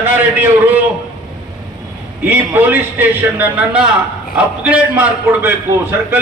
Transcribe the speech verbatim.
ರೆಡ್ಡಿ ಅವರು ಈ police station ಅನ್ನ ಅಪ್ಗ್ರೇಡ್ ಮಾಡಿಕೊಡ್ಬೇಕು. ಸರ್ಕಲ್